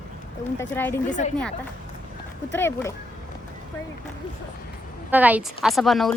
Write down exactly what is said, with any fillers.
तर उंटाची रायडिंग दिसत नाही आता. कुत्रा आहे पुढे. बघायच असं बनवलं.